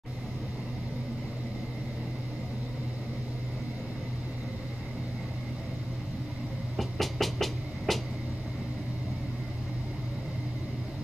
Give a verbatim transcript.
(no speech)